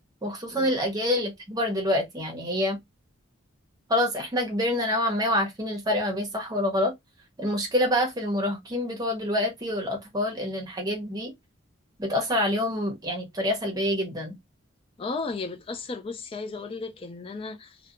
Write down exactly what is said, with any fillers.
وخصوصا الأجيال اللي بتكبر دلوقتي، يعني هي خلاص احنا كبرنا نوعا ما وعارفين الفرق ما بين الصح والغلط. المشكلة بقى في المراهقين بتوع دلوقتي والأطفال اللي الحاجات دي بتأثر عليهم يعني بطريقة سلبية جدا. اه، هي بتأثر. بصي، عايزة اقولك ان انا